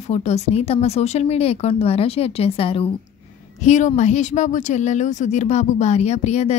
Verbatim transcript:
ఫొటోస్ని తమ social media account ద్వారా షేర్ చేశారు. హీరో మహేష్ బాబు చెల్లెలు, సుధీర్ బాబు భార్య ప్రియదర్శిని